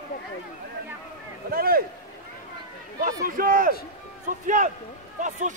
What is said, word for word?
Allez, passe au jeu. Sofiane, passe au jeu.